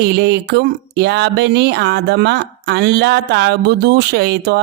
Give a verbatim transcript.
ഇലൈക്കും യാ ബനി ആദമ അൻ ലാ തഅബുദു ശൈത്വാൻ